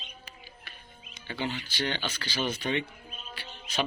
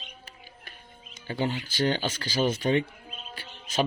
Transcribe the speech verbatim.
এখন হচ্ছে আজকে সাতাশ তারিখ